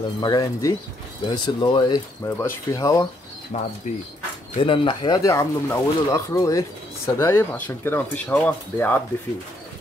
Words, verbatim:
المرايم دي بحيث اللي هو ايه ما يبقاش فيه هوا معبيه. هنا الناحيه دي عامله من اوله لاخره ايه سدايب، عشان كده مفيش هوا بيعبي فيه.